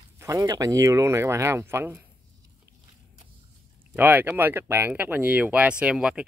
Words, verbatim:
Phấn rất là nhiều luôn này các bạn thấy không, phấn. Rồi cảm ơn các bạn rất là nhiều qua xem qua cái